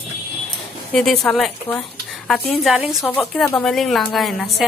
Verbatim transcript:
Jadi salah kue. Atin jaling sobok kita domeling langgain na.